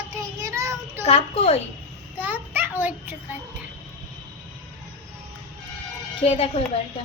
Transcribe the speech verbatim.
Cup কই? কাপটা ওই কাপটা খেয়ে দেখো এবার।